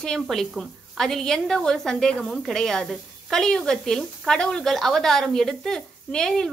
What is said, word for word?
நிச்சயம் பலிக்கும். அதில் எந்த ஒரு சந்தேகமும் கிடையாது. கலியுகத்தில் கடவுள்கள் அவதாரம் எடுத்து நேரில்